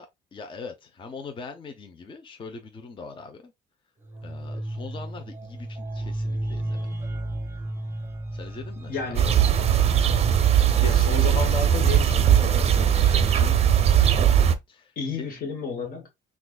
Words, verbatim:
Ya evet. Hem onu beğenmediğim gibi şöyle bir durum da var abi. Ee, son zamanlarda iyi bir film kesinlikle izlemedim. Sen izledin mi? Yani ya son zamanlarda ne iyi bir film olarak